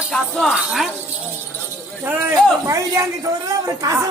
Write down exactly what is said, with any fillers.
கசம். பழி வாங்கிட்டு வருது அப்புறம் கசம்.